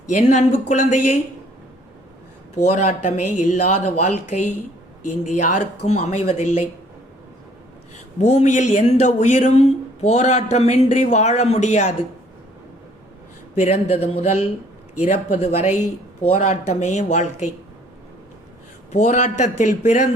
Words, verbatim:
என் அன்பு குழந்தையே, போராட்டமே இல்லாத வாழ்க்கை இங்கு யாருக்கும் அமைவதில்லை. பூமியில் எந்த உயிரும் போராட்டமின்றி வாழ முடியாது. பிறந்தது முதல் இறப்பது வரை போராட்டமே வாழ்க்கை. போராட்டத்தில் பிறந்த